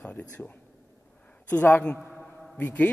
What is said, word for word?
Tradition. Zu sagen, wie geht